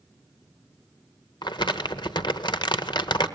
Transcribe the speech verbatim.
(no speech)